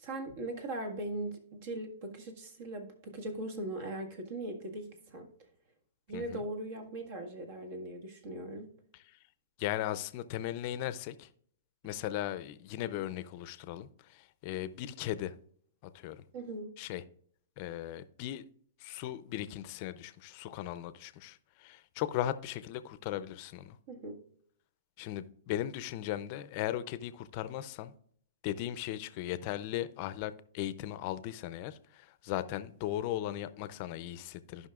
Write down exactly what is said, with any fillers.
Sen ne kadar bencil bakış açısıyla bakacak olursan o, eğer kötü niyetli değilsen Hı yine hı. doğruyu yapmayı tercih ederdin diye düşünüyorum. Yani aslında temeline inersek mesela yine bir örnek oluşturalım. Ee, bir kedi atıyorum. Hı hı. Şey ee, bir su birikintisine düşmüş. Su kanalına düşmüş. Çok rahat bir şekilde kurtarabilirsin onu. Hı hı. Şimdi benim düşüncemde eğer o kediyi kurtarmazsan dediğim şeye çıkıyor. Yeterli ahlak eğitimi aldıysan eğer zaten doğru olanı yapmak sana iyi hissettirir.